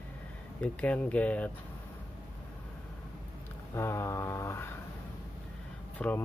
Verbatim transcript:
you can get uh, from